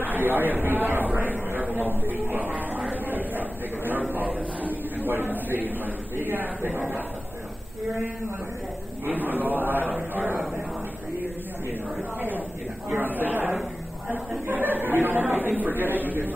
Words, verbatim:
Yeah, I have been every month week take a nurse off and wait and see and wait and see. Even with all that on the car, you know, you're on this. You don't forget it. You